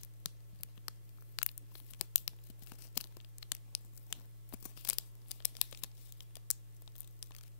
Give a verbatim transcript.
(no speech)